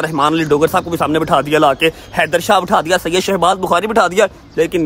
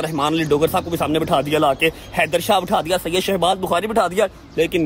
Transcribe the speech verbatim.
रहमान अली डोगर साहब को भी सामने बिठा दिया, लाके हैदर शाह बिठा दिया, सैयद शहबाज बुखारी बिठा दिया, लेकिन